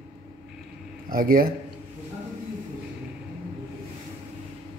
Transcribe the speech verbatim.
आ गया।